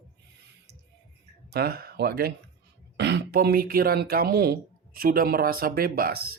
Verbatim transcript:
Hah, Wak geng? Pemikiran kamu sudah merasa bebas,